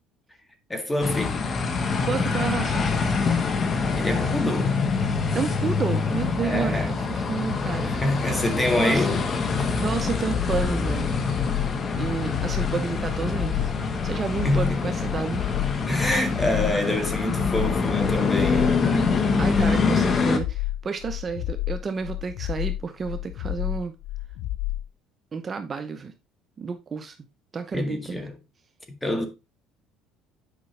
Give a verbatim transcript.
É Fluffy. Fluffy, qual é a raça? Ele é poodle. É um poodle? Meu Deus, eu acho que É. sim, cara. Você tem um aí? Nossa, nossa, eu tenho um pug, velho. E, assim, um pug de quatorze anos. Você já viu um pug com essa idade? Ai, deve ser muito fofo, né, também. Ai, cara, com certeza. Pois tá certo. Eu também vou ter que sair porque eu vou ter que fazer um, um trabalho, velho, do curso. Tu acredita? Acredite, que todo